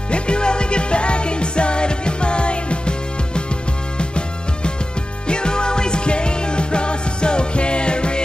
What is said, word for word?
If you ever get back inside of your mind, you always came across so caring.